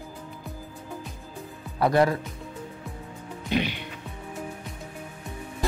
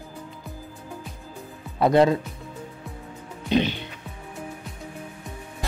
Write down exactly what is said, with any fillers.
अगर